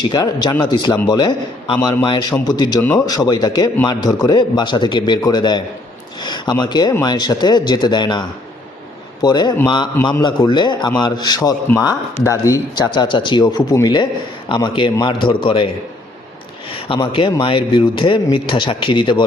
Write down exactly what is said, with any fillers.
শিকার জান্নাত ইসলাম বলে, আমার মায়ের সম্পত্তির জন্য সবাই তাকে মারধর করে বাসা থেকে বের করে দেয়, আমাকে মায়ের সাথে যেতে দেয় না। পরে মা মামলা করলে আমার সৎ মা, দাদি, চাচা, চাচি ও ফুপু মিলে আমাকে মারধর করে, আমাকে মায়ের বিরুদ্ধে মিথ্যা সাক্ষী দিতে বলে।